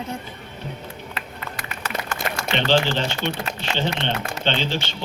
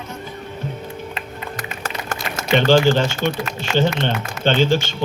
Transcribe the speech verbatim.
ત્યારબાદ રાજકોટ શહેરના કાર્યદક્ષ